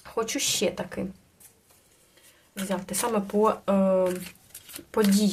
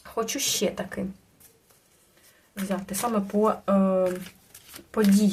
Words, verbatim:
хочу ще таки взяти, саме по е, події.